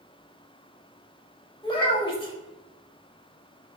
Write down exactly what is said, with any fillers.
Mouse.